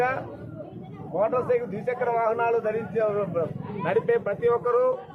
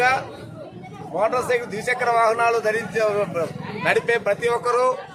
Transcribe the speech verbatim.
motor cycle ద్విచక్ర వాహనాలు ధరించి నడిపే ప్రతి ఒక్కరూ